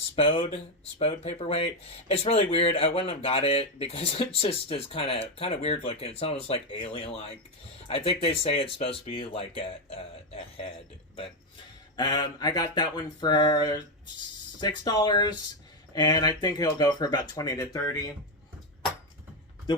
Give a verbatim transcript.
Spode, Spode paperweight. It's really weird. I wouldn't have got it because it just is kind of kind of weird looking. It's almost like alien-like. I think they say it's supposed to be like a, a, a head. But um, I got that one for six dollars, and I think it'll go for about twenty to thirty dollars.